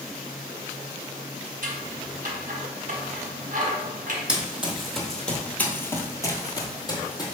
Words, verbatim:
(no speech)